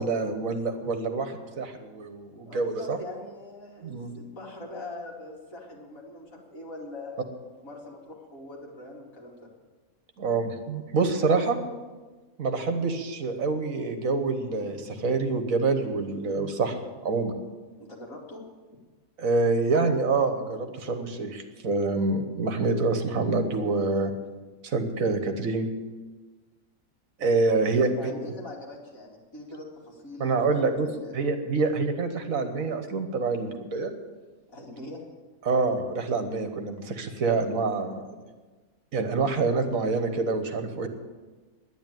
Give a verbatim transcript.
ولا ولا ولا بحر ساحل و- اه والجو ده بالظبط، صح؟ يعني مم. بحر بقى، الساحل ومارينا مش عارف ايه، ولا مرسى مطروح ووادي الريان والكلام ده. اه، بص صراحة ما بحبش قوي جو السفاري والجبل وال- والصحراء عموما. انت جربته؟ آه يعني اه جربته في شرم الشيخ، في محمية رأس محمد وسانت كا- كاترين. آه هي طب هي يعني ايه اللي ما عجبكش؟ يعني احكي لي كده انا التفاصيل اقول لك، بص، بشكل هي هي هي كانت رحلة علمية اصلا تبع الكلية. علمية. اه رحلة علمية، كنا بنستكشف فيها انواع، يعني انواع حيوانات معينة كده ومش عارف ايه.